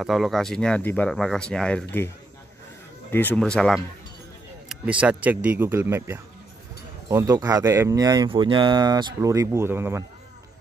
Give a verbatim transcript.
atau lokasinya di barat markasnya A R G di Sumber Salam. Bisa cek di Google Map ya. Untuk H T M-nya infonya sepuluh ribu teman-teman.